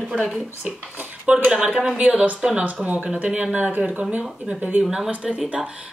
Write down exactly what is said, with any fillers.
por aquí, sí, porque la marca me envió dos tonos como que no tenían nada que ver conmigo y me pedí una muestrecita